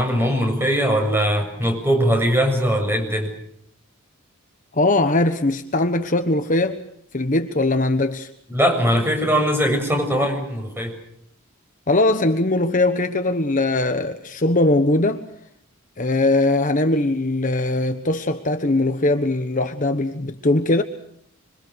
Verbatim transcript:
نعمل معاهم ملوخية ولا نطلبها دي جاهزة ولا ايه الدنيا؟ اه عارف، مش انت عندك شوية ملوخية في البيت ولا ما عندكش؟ لا، ما انا كده كده وانا نازل اجيب سلطة بقى اجيب ملوخية. خلاص هنجيب ملوخية وكده كده ال- الشوربة موجودة. آه هنعمل آه، الطشة بتاعت الملوخية بال- لوحدها بال- بالثوم كده.